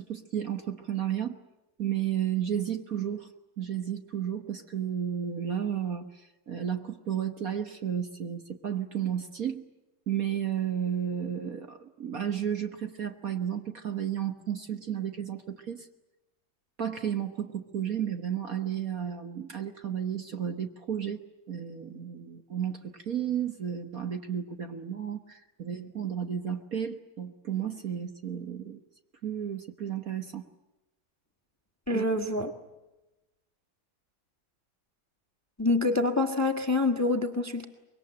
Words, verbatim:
tout ce qui est entrepreneuriat, mais euh, j'hésite toujours. J'hésite toujours parce que là, euh, la corporate life, euh, c'est, c'est pas du tout mon style. Mais euh, bah, je, je préfère, par exemple, travailler en consulting avec les entreprises, pas créer mon propre projet, mais vraiment aller, euh, aller travailler sur des projets euh, en entreprise, euh, avec le gouvernement, répondre à des appels. Donc pour moi, c'est, c'est, c'est plus, c'est plus intéressant. Je vois. Donc, euh, t'as pas pensé à créer un bureau de consulting?